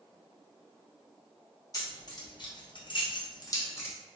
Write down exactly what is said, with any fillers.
(no speech)